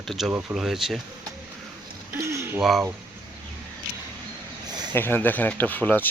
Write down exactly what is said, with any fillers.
একটা জবা ফুল হয়েছে। ওয়াও, এখানে দেখেন একটা ফুল আছে।